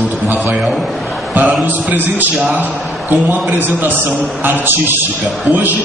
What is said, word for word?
junto com o Rafael, para nos presentear com uma apresentação artística. Hoje